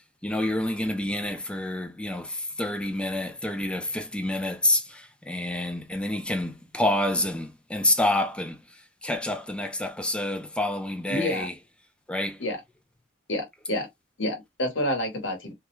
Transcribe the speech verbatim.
you know, you're only going to be in it for, you know, thirty minute, thirty to fifty minutes. And, and then you can pause and, and stop and catch up the next episode the following day. Yeah. Right. Yeah. Yeah. Yeah. Yeah. That's what I like about T V.